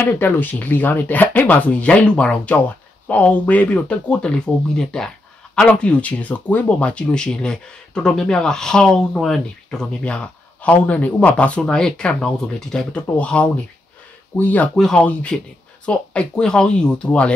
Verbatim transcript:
တဲ့တက်လို့ရှိရင်လီကားနဲ့တက်အဲ့မှာဆိုရင်ရိုက်လူမှာတော့ကြောက်ရပေါင်မဲပြီးတော့တက်ကိုတယ်လီဖုန်းမီနဲ့တက်အဲ့လောက်ထိကိုချီနေဆိုကွင်းပေါ်မှာကြည့်လို့ရှိရင်လေတော်တော်များများကဟောင်းနှွမ်းနေပြီတော်တော်များများကဟောင်းနေနေဥမာဘာဆိုနာရဲ့ခန့်နောင်းဆိုလေဒီတိုင်းပဲတော်တော်ဟောင်းနေပြီကွင်းရကွင်းဟောင်းကြီးဖြစ်နေဆိုအဲ့ကွင်းဟောင်းကြီးကိုသူတို့က